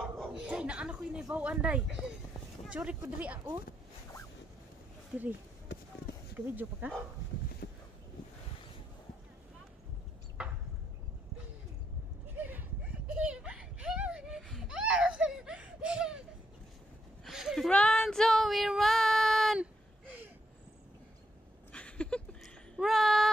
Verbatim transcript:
Day, naan ako yung naibawan, day. Churi ko diri ako. Diri. Gawidyo pa ka? Run, Zoe, run! Run!